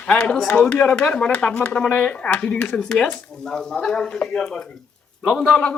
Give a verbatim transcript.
হ্যাঁ এটা তো সৌদি আরবের মানে তাপমাত্রা মানে আশি ডিগ্রি সেলসিয়াস লবণ দেওয়া লাগবে